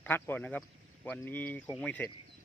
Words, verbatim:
พักก่อนนะครับวันนี้คงไม่เสร็จ